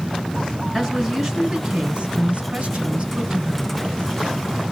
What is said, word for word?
as was usually the case when his question was put to her.